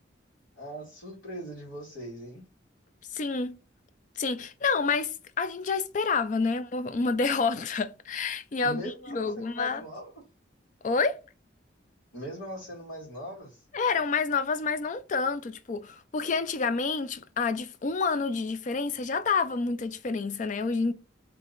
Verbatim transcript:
A surpresa de vocês, hein? Sim, sim. Não, mas a gente já esperava, né? Uma, uma derrota em algum Mesmo elas jogo, sendo mais mas. novas? Oi? Mesmo elas sendo mais novas? Eram mais novas, mas não tanto, tipo, porque antigamente a dif- um ano de diferença já dava muita diferença, né? Hoje, em-